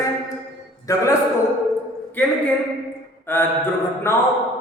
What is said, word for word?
Douglas को किन किन दुर्घटनाओं